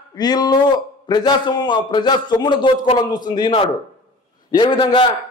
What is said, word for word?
వీళ్ళు ప్రజా సొమ్ము ప్రజా సొమ్మును దోచుకోవాలని చూస్తుంది ఈనాడు. ఏ విధంగా